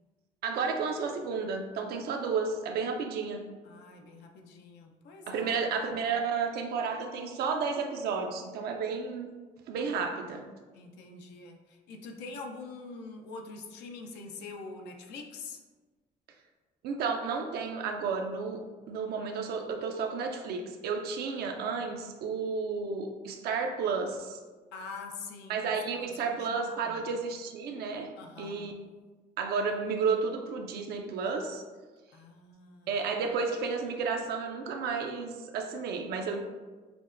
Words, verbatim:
Agora que lançou a segunda, então tem só duas, é bem rapidinha. Ai, bem rapidinho. A Pois é. primeira, a primeira temporada tem só dez episódios, então é bem, bem rápida. Entendi. E tu tem algum outro streaming sem ser o Netflix? Então, não tenho agora, no, no momento eu, só, eu tô só com Netflix. Eu tinha antes o Star Plus, Ah, sim, mas esse aí o Star eu já Plus parou de ouvi. existir, né? Aham. E agora migrou tudo pro Disney Plus. É, Ah, aí depois que fez essa migração eu nunca mais assinei, mas eu